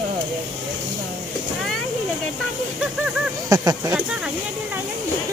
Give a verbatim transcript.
À, gì là cái tắt. Cái tắt ở nhà đi lại